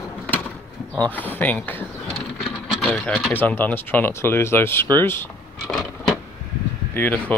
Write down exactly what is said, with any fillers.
I think, there we go, he's undone. Let's try not to lose those screws. Beautiful.